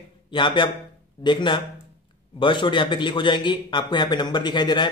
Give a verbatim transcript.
यहाँ पे आप देखना बस शॉट यहाँ पे क्लिक हो जाएंगी, आपको यहाँ पे नंबर दिखाई दे रहा है